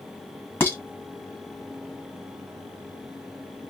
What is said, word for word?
(no speech)